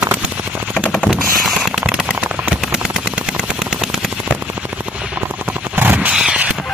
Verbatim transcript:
(no speech)